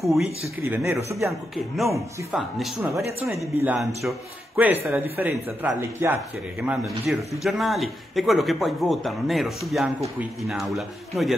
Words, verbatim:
cui si scrive nero su bianco che non si fa nessuna variazione di bilancio. Questa è la differenza tra le chiacchiere che mandano in giro sui giornali e quello che poi votano nero su bianco qui in aula. Noi di